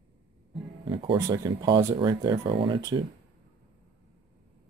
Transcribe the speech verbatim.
And of course I can pause it right there if I wanted to.